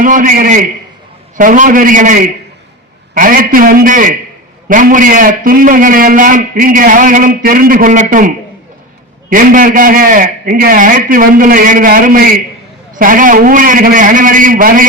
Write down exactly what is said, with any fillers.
சகோதரிகளை சகோதரிகளை அழைத்து வந்து நம்முடைய துன்பங்களை எல்லாம் இங்கே அவர்களும் தெரிந்து கொள்ளட்டும் என்பதற்காக இங்கே அழைத்து வந்துள்ள எனது அருமை சக ஊழியர்களை அனைவரையும் வருகை